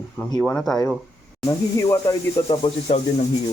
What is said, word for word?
Manghiwa na tayo. Nanghihiwa tayo dito tapos si Saudi nanghihiwa.